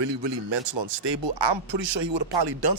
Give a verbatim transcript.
really, really mental unstable, I'm pretty sure he would have probably done